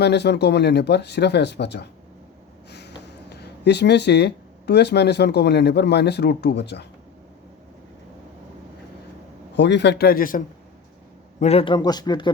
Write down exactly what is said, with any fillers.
Minus one common लेने पर सिर्फ एस बचा। इसमें से to S minus one common लेने पर माइनस रूट टू बचा। होगी फैक्टराइजेशन, मिडिल टर्म को स्प्लिट कर